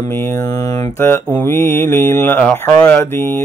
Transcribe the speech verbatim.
من تأويل الأحاديث